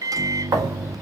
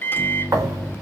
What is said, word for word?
(no speech)